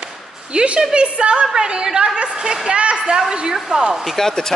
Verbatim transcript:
You should be celebrating. Your dog just kicked ass. That was your fault. He got the